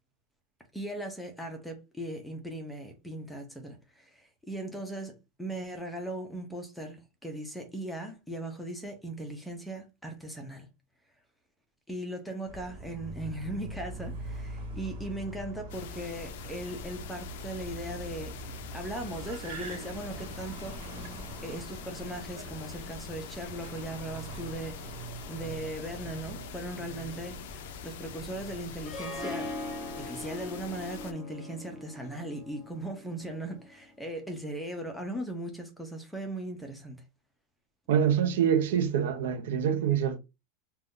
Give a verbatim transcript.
Y él hace arte, eh, imprime, pinta, etcétera. Y entonces me regaló un póster que dice I A y abajo dice inteligencia artesanal. Y lo tengo acá en, en- en mi casa. Y, y me encanta porque él, él parte de la idea de, hablábamos de eso, yo le decía, bueno, ¿qué tanto eh, estos personajes, como es el caso de Sherlock, o ya hablabas tú de, de Verne, ¿no? Fueron realmente los precursores de la inteligencia artificial de alguna manera con la inteligencia artesanal y, y cómo funciona eh, el cerebro. Hablamos de muchas cosas, fue muy interesante. Bueno, eso sí existe, la, la inteligencia artificial